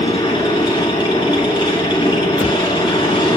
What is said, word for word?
(no speech)